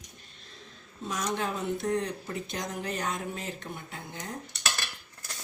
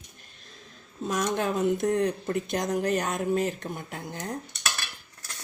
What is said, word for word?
மாங்காய் வந்து பிடிக்காதவங்க யாருமே இருக்க மாட்டாங்க.